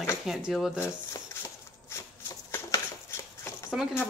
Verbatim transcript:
Like, I can't deal with this. Someone can have